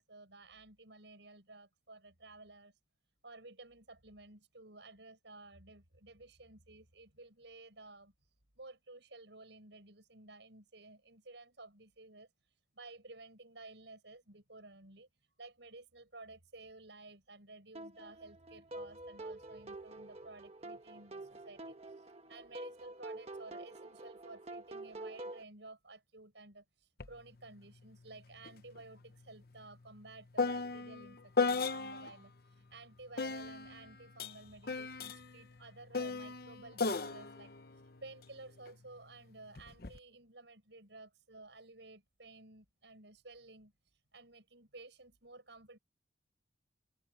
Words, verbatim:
drugs, uh, the anti-malarial drugs for uh, travelers, or vitamin supplements to address the def- deficiencies. It will play the more crucial role in reducing the inci- incidence of diseases by preventing the illnesses before only. Like medicinal products save lives and reduce the healthcare cost and also improve the productivity in the society. And medicinal products are essential for treating a wide range of acute and chronic conditions. Like antibiotics help the combat the bacterial infections, and while antiviral and antifungal medications treat other uh, microbial diseases. Like painkillers also and uh, anti-inflammatory drugs uh, alleviate pain and uh, swelling and making patients more comfortable